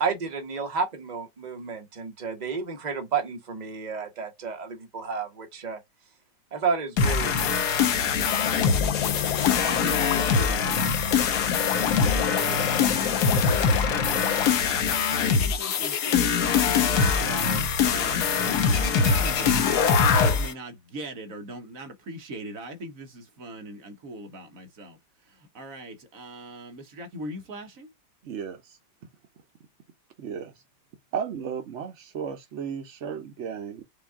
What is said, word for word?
I did a Neil Happen mo- movement, and uh, they even created a button for me uh, that uh, other people have, which uh, I thought is really not get it or don't not appreciate it. I think this is fun and, and cool about myself. All right, uh, Mister Jackie, were you flashing? Yes. Yes. I love my short sleeve shirt game.